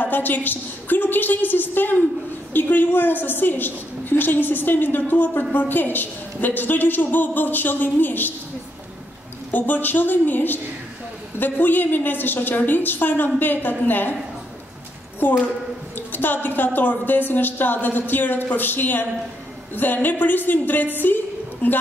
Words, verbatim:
ata që kishte, ky nuk ishte një sistem i krijuar rastësisht. Ky ishte një sistem i ndërtuar për të bërë keq. Dhe çdo gjë që u bë, u bë qëllimisht. U bë qëllimisht. Dhe ku jemi ne si shoqëri, çfarë na mbetet ne kur këta diktatorë vdesin në shtrat dhe të tjerët përfshihen dhe ne prisnim drejtësi